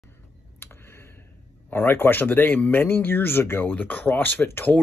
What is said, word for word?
All right, question of the day. Many years ago, the CrossFit total